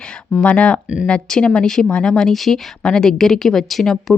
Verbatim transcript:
మన నచ్చిన మనిషి మన మనిషి మన దగ్గరికి వచ్చినప్పుడు